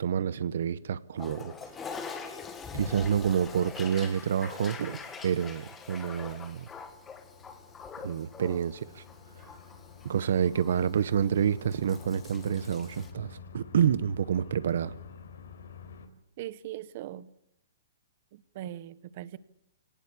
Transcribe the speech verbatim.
tomar las entrevistas como, quizás no como oportunidades de trabajo, pero como um, experiencias. Cosa de que para la próxima entrevista, si no es con esta empresa, vos ya estás un poco más preparada. Sí, sí, eso eh, me parece